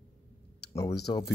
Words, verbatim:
I always tell people